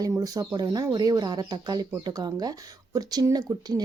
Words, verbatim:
முழுசாக போட வேணாம், ஒரே ஒரு அரை தக்காளி போட்டுக்காங்க. ஒரு சின்ன குட்டி